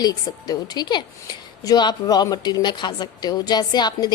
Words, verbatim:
लिख सकते हो, ठीक है, जो आप रॉ मटेरियल में खा सकते हो। जैसे आपने